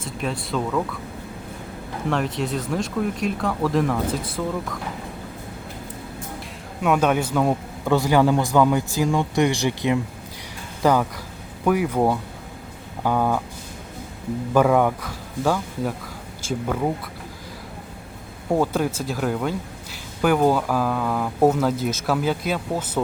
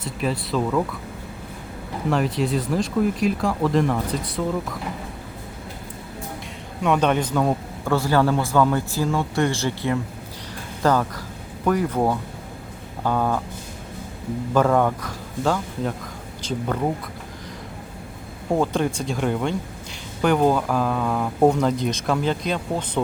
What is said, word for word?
двадцять п'ять сорок. Навіть є зі знижкою кілька, одинадцять сорок. Ну а далі знову розглянемо з вами цінотижики. Так, пиво а, брак, да? Як, чи брук, по тридцять гривень. Пиво а, повна діжка м'яке по сорок.